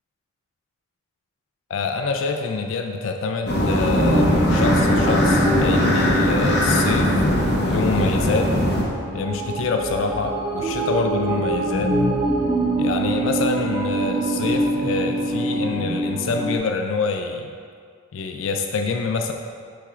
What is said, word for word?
آه، أنا شايف إن ديت بتعتمد آه، من شخص لشخص، لأن الصيف له مميزات هي مش كتيرة بصراحة، والشتاء برضه له مميزات. يعني مثلا آه، الصيف آه، فيه إن الإنسان بيقدر إن هو ي- ي- يستجم مثلا